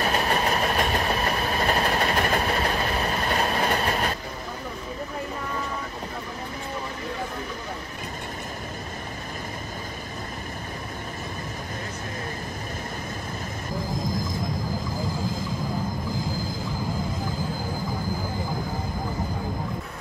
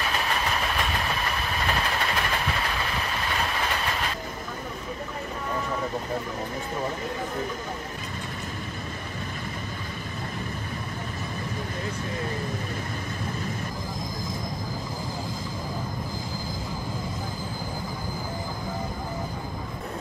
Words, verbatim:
(no speech)